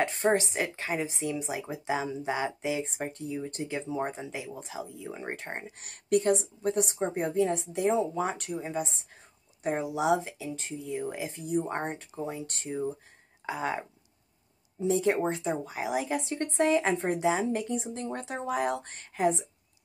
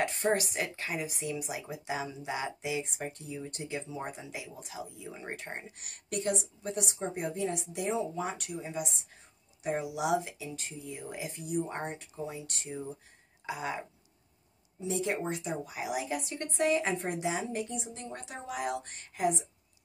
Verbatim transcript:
At first, it kind of seems like with them that they expect you to give more than they will tell you in return. Because with a Scorpio Venus, they don't want to invest their love into you if you aren't going to uh, make it worth their while, I guess you could say. And for them, making something worth their while has